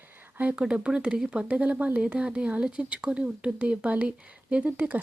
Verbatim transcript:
ఆ యొక్క డబ్బును తిరిగి పొందగలమా లేదా అని ఆలోచించుకొని ఉంటుంది ఇవ్వాలి. లేదంటే